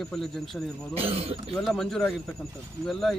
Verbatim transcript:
ಪಲ್ಲಿ junction ಇರ್ಬೋದು, ಇವೆಲ್ಲ ಮಂಜೂರಾಗಿರ್ತಕ್ಕಂಥದ್ದು. ಇವೆಲ್ಲ